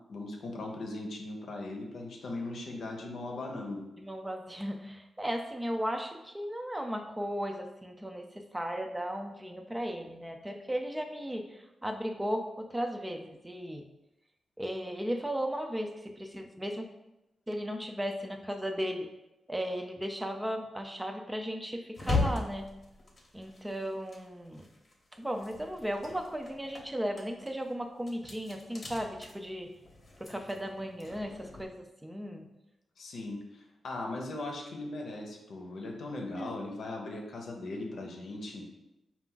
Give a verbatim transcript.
Vamos comprar um presentinho pra ele, pra gente também não chegar de mão abanando. De mão vazia. É, assim, eu acho que não é uma coisa, assim, tão necessária dar um vinho pra ele, né, até porque ele já me abrigou outras vezes e, eh, ele falou uma vez que se precis mesmo se ele não tivesse na casa dele, eh, ele deixava a chave pra gente ficar lá, né. Então, bom, mas vamos ver, alguma coisinha a gente leva, nem que seja alguma comidinha, assim, sabe, tipo de para o café da manhã, essas coisas assim. Sim. Ah, mas eu acho que ele merece, pô. Ele é tão legal, ele vai abrir a casa dele pra gente.